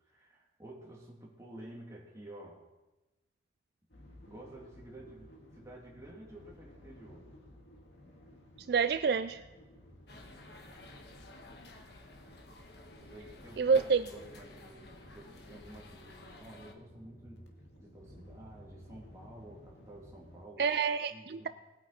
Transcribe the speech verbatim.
Outro assunto polêmico aqui, ó. Gosta de cidade, cidade grande ou prefere interior? Cidade grande. E você? Eu gosto muito de tal cidade, São Paulo, capital de São Paulo. É, então,